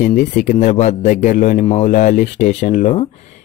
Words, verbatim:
సికింద్రాబాద్ దగ్గరలోని మౌలాలి స్టేషన్లో